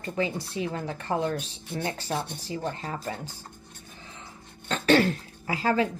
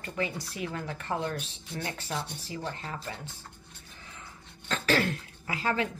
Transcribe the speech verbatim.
To wait and see when the colors mix up and see what happens. I haven't